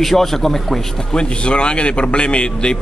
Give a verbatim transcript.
con questa. Quindi ci sono anche dei problemi dei